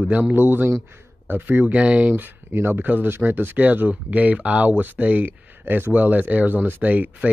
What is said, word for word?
Them losing a few games, you know, because of the strength of schedule, gave Iowa State as well as Arizona State